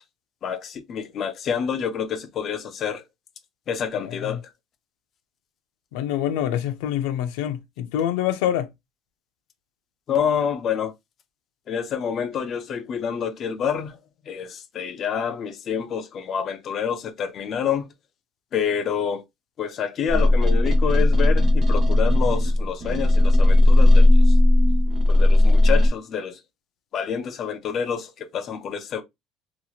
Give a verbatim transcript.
maxi maxeando, yo creo que sí podrías hacer esa cantidad. Bueno, bueno, gracias por la información. ¿Y tú dónde vas ahora? No, bueno, en ese momento yo estoy cuidando aquí el bar. Este, ya mis tiempos como aventurero se terminaron, pero pues aquí a lo que me dedico es ver y procurar los, los sueños y las aventuras de los, pues de los muchachos, de los valientes aventureros que pasan por este